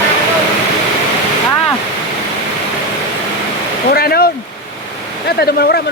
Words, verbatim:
Ah. Mura doon. Kata naman orang